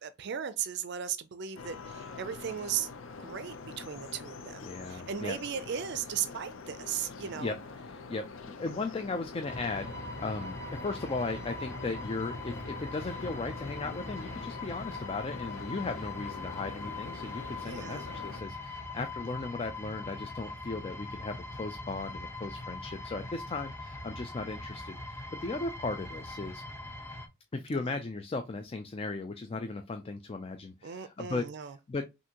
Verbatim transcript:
appearances led us to believe that everything was great between the two of them. Yeah. And Yeah. maybe it is despite this, you know? Yep. Yep. And one thing I was going to add, um, and first of all, I, I think that you're, if, if it doesn't feel right to hang out with him, you could just be honest about it, and you have no reason to hide anything. So you could send a Yeah. message that says, after learning what I've learned, I just don't feel that we could have a close bond and a close friendship. So at this time, I'm just not interested. But the other part of this is, if you imagine yourself in that same scenario, which is not even a fun thing to imagine, uh, but Mm-mm, no. but